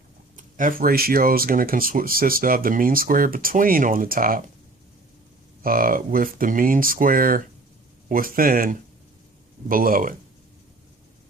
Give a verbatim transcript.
F ratio is going to consist of the mean square between on the top uh, with the mean square within below it.